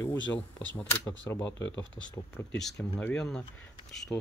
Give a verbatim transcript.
узел, посмотрю, как срабатывает автостоп. Практически мгновенно, что